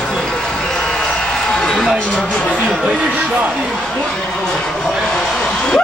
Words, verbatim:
Shot.